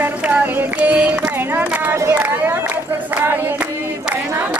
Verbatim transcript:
साड़ी की भैना नाल आया सत साड़ी की भैना